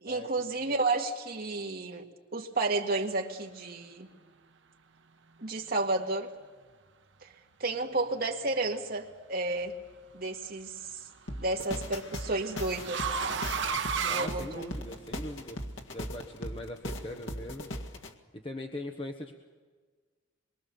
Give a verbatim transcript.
Inclusive, eu acho que os paredões aqui de, de Salvador têm um pouco dessa herança, é, desses, dessas percussões doidas, assim, de Ah, sem violão. dúvida, sem dúvida. Das batidas mais africanas mesmo. E também tem influência de